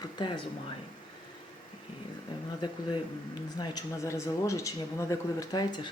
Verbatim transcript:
протезу має. І вона деколи, не знаю, чи вона зараз заложить, чи ні, бо вона деколи вертається